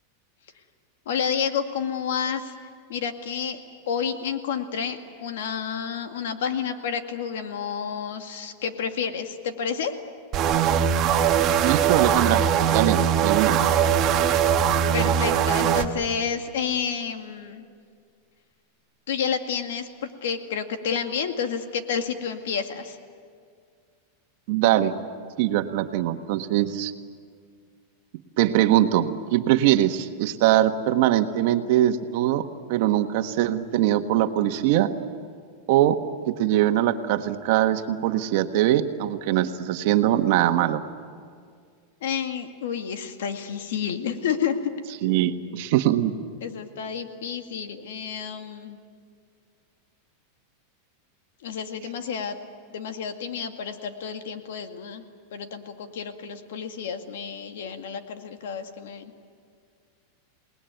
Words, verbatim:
Hola Diego, ¿cómo vas? Mira que hoy encontré una, una página para que juguemos ¿qué prefieres? ¿Te parece? Listo, Alejandra, dale, de una. Perfecto, entonces em, tú ya la tienes porque creo que te la envié, entonces ¿qué tal si tú empiezas? Dale, sí, yo acá la tengo. Entonces, te pregunto, ¿qué prefieres? ¿Estar permanentemente desnudo, pero nunca ser detenido por la policía? ¿O que te lleven a la cárcel cada vez que un policía te ve, aunque no estés haciendo nada malo? Eh, uy, eso está difícil. Sí. Eso está difícil. Em, o sea, soy demasiado, demasiado tímida para estar todo el tiempo desnuda, pero tampoco quiero que los policías me lleven a la cárcel cada vez que me ven.